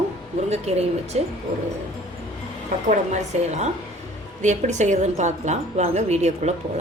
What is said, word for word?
முருங்கைக்கீரையும் வச்சு ஒரு பக்கோடா மாதிரி செய்யலாம். இது எப்படி செய்யறதுன்னு பார்க்கலாம் வாங்க, வீடியோக்குள்ளே போகலாம்.